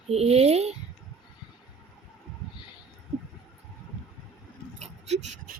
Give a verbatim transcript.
Eh?